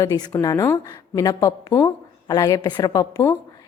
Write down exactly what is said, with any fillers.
తీసుకున్నాను. మినపప్పు అలాగే పెసరపప్పు